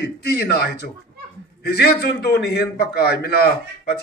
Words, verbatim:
ti na hi chu hi je chun tu ni hin pakai mina